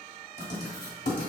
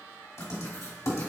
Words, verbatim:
(no speech)